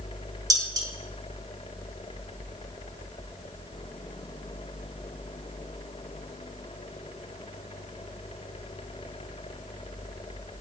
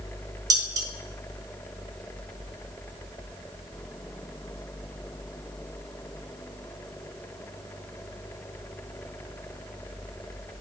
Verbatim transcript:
(no speech)